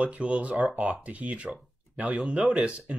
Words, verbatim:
molecules are octahedral. Now you'll notice in